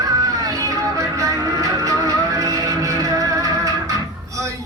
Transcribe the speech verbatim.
(no speech)